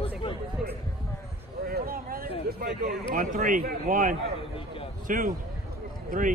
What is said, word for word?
On three. One, two, three.